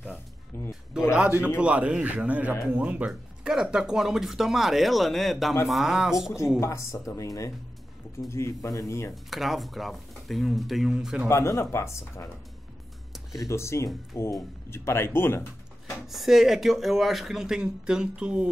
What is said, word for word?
Tá. Um dourado indo pro laranja, né? É. Já pra um âmbar. Cara, tá com aroma de fruta amarela, né? Damasco. Um pouco de passa também, né? Um pouquinho de bananinha. Cravo, cravo. Tem um, tem um fenômeno. Banana passa, cara. Aquele docinho, o de Paraibuna. Sei, é que eu, eu acho que não tem tanto